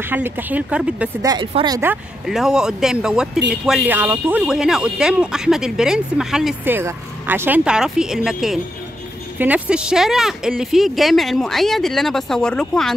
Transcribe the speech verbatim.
محل كحيل كاربت، بس ده الفرع ده اللي هو قدام بوابه المتولي على طول، وهنا قدامه احمد البرنس محل الصاغه عشان تعرفي المكان، في نفس الشارع اللي فيه جامع المؤيد اللي انا بصور لكم عنه.